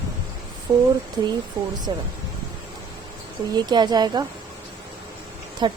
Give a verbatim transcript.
four three four seven, तो ये क्या आ जाएगा थर्टी